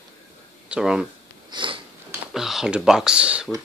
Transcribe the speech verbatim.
It's around a hundred bucks with